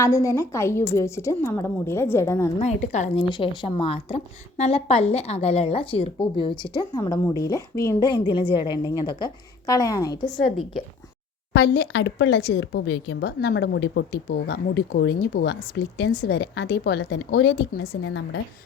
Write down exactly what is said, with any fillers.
ആദ്യം തന്നെ കൈ ഉപയോഗിച്ചിട്ട് നമ്മുടെ മുടിയിലെ ജട നന്നായിട്ട് കളഞ്ഞതിന് ശേഷം മാത്രം നല്ല പല്ല് അകലുള്ള ചീർപ്പ് ഉപയോഗിച്ചിട്ട് നമ്മുടെ മുടിയിൽ വീണ്ടും എന്തെങ്കിലും ജട ഉണ്ടെങ്കിൽ അതൊക്കെ കളയാനായിട്ട് ശ്രദ്ധിക്കുക. പല്ല് അടുപ്പുള്ള ചീർപ്പ് ഉപയോഗിക്കുമ്പോൾ നമ്മുടെ മുടി പൊട്ടിപ്പോവുക, മുടി കൊഴിഞ്ഞു പോവുക, സ്പ്ലിറ്റൻസ് വരെ, അതേപോലെ തന്നെ ഒരേ തിക്നെസ്സിന് നമ്മുടെ